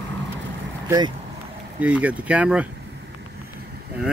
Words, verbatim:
Okay, here you got the camera.